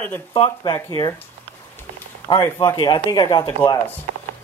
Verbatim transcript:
than fucked back here. Alright, fuck it. I think I got the glass.